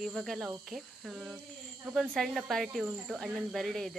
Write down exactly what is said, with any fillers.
ಇವಾಗೆಲ್ಲ ಓಕೆ. ನಮಗೊಂದು ಸಣ್ಣ ಪಾರ್ಟಿ ಉಂಟು, ಅಣ್ಣನ ಬರ್ಡೇ ಇದೆ.